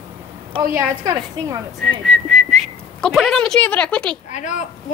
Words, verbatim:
Oh yeah, it's got a thing on its head. Go put it on the tree over there, quickly. I don't...